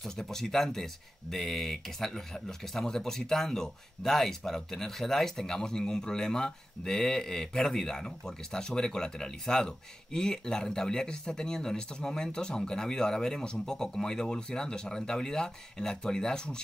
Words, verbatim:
Estos depositantes de que están, los, los que estamos depositando D A I S para obtener G D A I S tengamos ningún problema de eh, pérdida, ¿no? Porque está sobrecolateralizado. Y la rentabilidad que se está teniendo en estos momentos, aunque no ha habido, ahora veremos un poco cómo ha ido evolucionando esa rentabilidad, en la actualidad es un